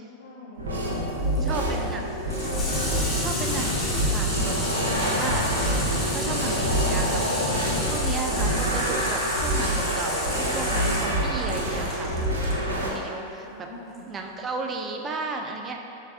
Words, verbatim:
ชอบเป็นหนังชอบเป็นหนังค่ะว่าก็ชอบหนังเหมือนกันแล้วช่วงนี้ค่ะก็จะดูแบบพวกหนังเก่าๆพวกหนังซอมบี้อะไรอย่างเงี้ยค่ะแบบหนังเกาหลีบ้างอะไรเงี้ย